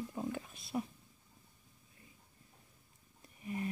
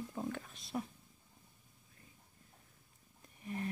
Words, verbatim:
Bon garçon.